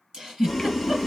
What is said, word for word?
(no speech)